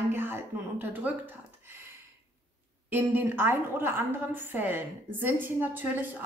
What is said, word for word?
gehalten und unterdrückt hat. In den ein oder anderen Fällen sind hier natürlich